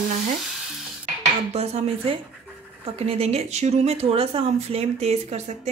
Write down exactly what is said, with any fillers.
डालना है। अब बस हम इसे पकने देंगे। शुरू में थोड़ा सा हम फ्लेम तेज़ कर सकते हैं।